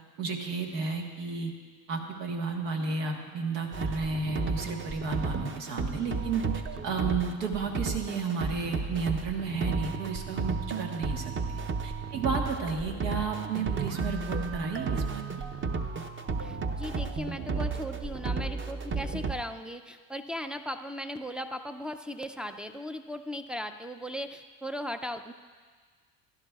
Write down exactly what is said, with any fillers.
मुझे खेद है कि आपके परिवार वाले आपकी निंदा कर रहे हैं दूसरे परिवार वालों के सामने, लेकिन अम, दुर्भाग्य से ये हमारे नियंत्रण में है नहीं, तो इसका हम कुछ कर नहीं सकते। एक बात बताइए, क्या आपने पुलिस में रिपोर्ट कराई इस बात जी देखिए, मैं तो बहुत छोटी हूँ ना, मैं रिपोर्ट कैसे कराऊँगी? पर क्या है ना पापा, मैंने बोला पापा बहुत सीधे साधे हैं, तो वो रिपोर्ट नहीं कराते, वो बोले छोड़ो हटाओ।